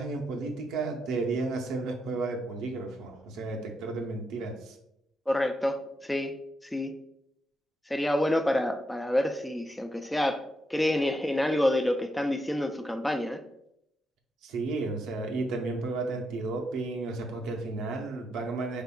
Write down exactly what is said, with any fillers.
en política deberían hacerles prueba de polígrafo, o sea, detector de mentiras. Correcto, sí, sí. Sería bueno para, para ver si, si aunque sea, creen en algo de lo que están diciendo en su campaña, ¿eh? Sí, o sea, y también pruebas de antidoping, o sea, porque al final van a manejar